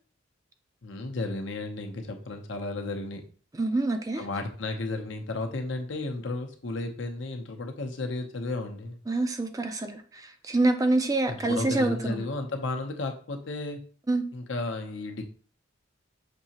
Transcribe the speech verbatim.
హ్మ్. జరిగినియండి. ఇంకా చెప్పాలంటే చాలా ఇలా జరిగినియి. హుహు. ఓకే. ఆ మాటికి నాకే జరిగినియి. తర్వాతేంటంటే ఇంటర్ స్కూలయిపోయింది. ఇంటర్ కూడా కలిసి చదివి చదివామండి. వావ్! సూపరసలు. చిన్నప్పటి నుంచి ఇంటర్ కూడా కలిసే కలిసి చదువుతున్నారు. చదివాం. అంతా బానే ఉంది. కాకపోతే హ్మ్. ఇంకా ఈ డి